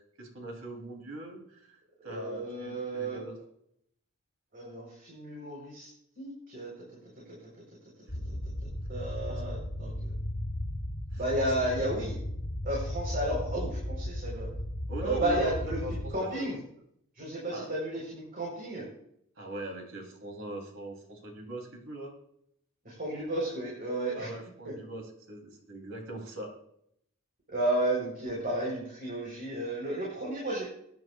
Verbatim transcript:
Qu'est-ce qu'on a fait au bon Dieu? T'as, tu, tu connais quoi Euh, d'autre? alors, film humoristique. Ta, ta, ta, ta, ta, ta, ta, ta, ta, ta, ta, ta, ta, France, ta. Attends que- Bah, il y a, il y français. a oui. Euh, français. Alors, oh, français, ça va. Oh Euh, non, bah, il y a ouais, après le pas film français, pas Camping. français. Je sais pas si Ah, t'as vu les films Camping. ah ouais, avec euh, Fran- euh, Fran- François Dubosc et tout, là. Franck Dubosc, oui. Ouais. Ah ouais, Franck Dubosc, c'est c'est exactement ça. Ah ouais, donc il y a pareil une trilogie. Euh, le, le premier, moi j'ai